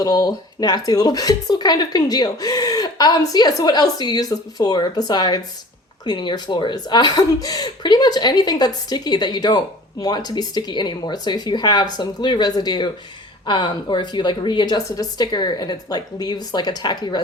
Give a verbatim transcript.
little nasty little bits will kind of congeal. Um, so yeah, so what else do you use this for besides cleaning your floors? Um, pretty much anything that's sticky that you don't want to be sticky anymore. So if you have some glue residue, um, or if you like readjusted a sticker and it like leaves like a tacky residue